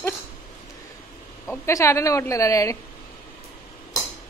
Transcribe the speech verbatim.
ఒక్క షాట్ అనే కొట్టలేరా డాడీ?